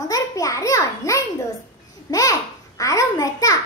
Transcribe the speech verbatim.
मगर प्यारे ऑनलाइन दोस्त, मैं आरव मेहता